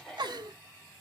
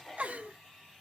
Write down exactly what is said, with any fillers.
(no speech)